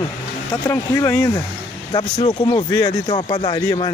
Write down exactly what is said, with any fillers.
Tá tranquilo ainda. Dá pra se locomover ali, tem uma padaria mais